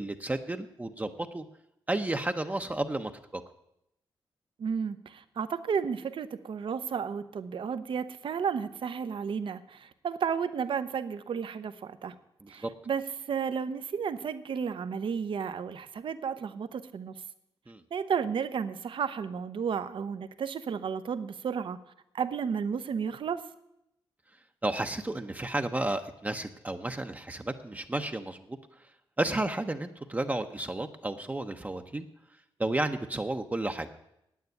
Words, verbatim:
اللي اتسجل وتضبّطوا أي حاجة ناقصة قبل ما تتراكم. إمم، أعتقد إن فكرة الكراسة أو التطبيقات ديّة فعلًا هتسهّل علينا لو اتعودنا بقى نسجّل كل حاجة في وقتها، بالضبط. بس لو نسينا نسجّل عملية أو الحسابات بقى اتلخبطت في النُص، إمم. نقدر نرجع نصحّح الموضوع أو نكتشف الغلطات بسرعة قبل أمّا الموسم يخلص؟ لو حسيتوا إن في حاجة بقى اتنست أو مثلًا الحسابات مش ماشية مضبوط، أسهل حاجة إن أنتم تراجعوا الإيصالات أو صور الفواتير لو يعني بتصوروا كل حاجة.